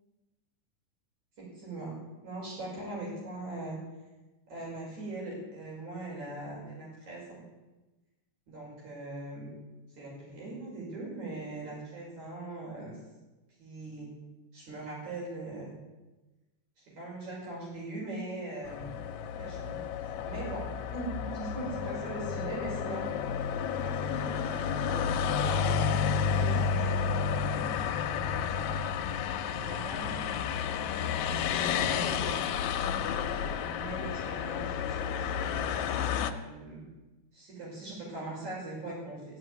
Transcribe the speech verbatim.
Effectivement. Non, je suis d'accord avec toi. Euh, euh, ma fille, elle, euh, moi, elle a, elle a treize ans. Donc, euh, c'est la plus vieille là, des deux, mais elle a treize ans. Euh, puis, je me rappelle, euh, j'étais quand même jeune quand je l'ai eu, mais euh, là, je suis plus petite. Mais bon, c'est pas ça le sujet, mais sinon, mais oui, je comprends, effectivement. Euh, c'est comme si je recommençais à zéro avec mon fils.